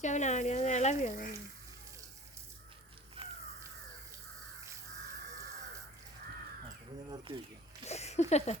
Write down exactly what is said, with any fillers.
ചവനാടി അത് ഇളവിയാണ്. നിർത്തി വയ്ക്കാം.